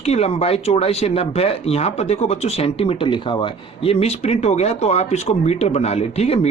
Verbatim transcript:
की लंबाई चौड़ाई से नब्बे, यहाँ पर देखो बच्चों सेंटीमीटर लिखा हुआ है, ये मिस प्रिंट हो गया तो आप इसको मीटर बना ले, ठीक है।